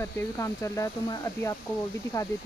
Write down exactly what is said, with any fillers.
करते हुए काम चल रहा है, तो मैं अभी आपको वो भी दिखा देती